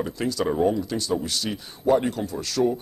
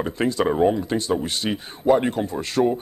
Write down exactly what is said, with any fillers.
the things that are wrong, the things that we see. Why do you come for a show?